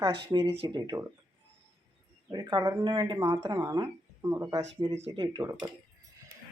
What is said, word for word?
Kashmiri chilli ഇട്ട് കൊടുക്കും. ഒരു കളറിന് വേണ്ടി മാത്രമാണ് നമ്മൾ കാശ്മീരി ചില്ലി ഇട്ട് കൊടുക്കുന്നത്.